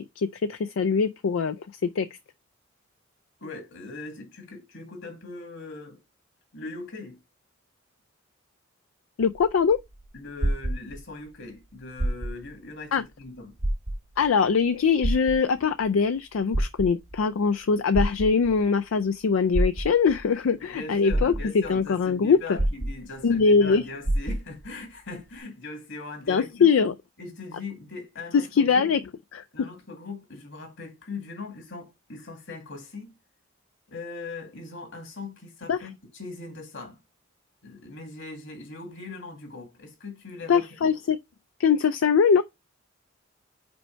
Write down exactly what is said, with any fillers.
qui est très, très salué pour, heu, pour ses textes. Ouais, heu, c'est tu tu écoutes un peu, heu, le U K? Le quoi, pardon? Le les sons U K de U Ah! United Kingdom. Alors, le U K, je à part Adele, je t'avoue que je connais pas grand-chose. Ah bah, j'ai eu mon ma phase aussi One Direction, Bien à sûr, l'époque où bien c'était sûr, encore un Justin groupe, Bieber qui dit Justin Bieber mais dit aussi dit aussi One bien Direction sûr, et je te dis des un tout ce autre qui va groupe avec. un autre groupe, je me rappelle plus du nom, ils sont ils sont cinq aussi, heu, ils ont un son qui C'est pas s'appelle Chasing the Sun, heu, mais j'ai j'ai j'ai oublié le nom du groupe. Est-ce que tu les pas reconnais? Five Seconds of Summer, non?